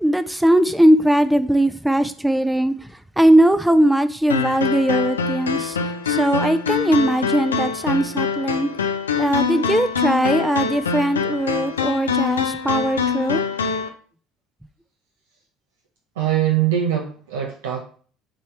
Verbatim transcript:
That sounds incredibly frustrating. I know how much you value your routines, so I can imagine that's unsettling. Uh, did you try a different route or just power through? I ending up uh, talk,